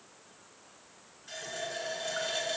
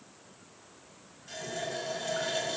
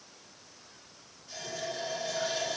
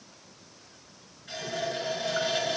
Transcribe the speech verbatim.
(no speech)